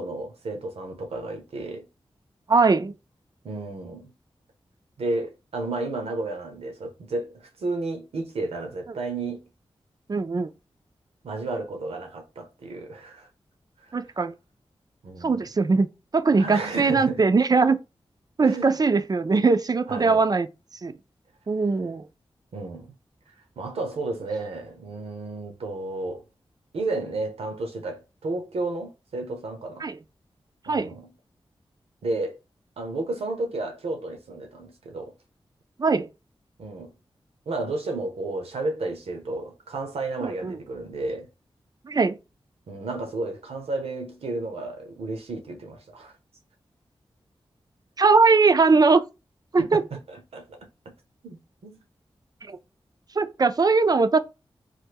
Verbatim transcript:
の生徒さんとかがいて、はい。うん、で、あのまあ今名古屋なんで、そぜ普通に生きてたら絶対にうんうん。交わることがなかったっていう。確かに。うそうですん、よね。特に学生なんてね、あ難しいですよね。仕事で会わはい。ないし。おお。うん。まあ、あとはそうですね、うーんと、以前ね、担当してた東京の生徒さんかな。はい。はい。うん、で、あの僕その時は京都に住んでたんですけど、はい。うん、まあどうしてもこう喋ったりしてると関西なうんうん。まりが出てくるんで、はい。うん、なんかすごい関西弁聞けるのが嬉しいって言ってました。かわいい反応。そっか、そういうのもた